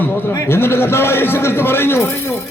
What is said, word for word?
എന്നിട്ട് കർത്താവായ യേശുക്രിസ്തു പറയുന്നു,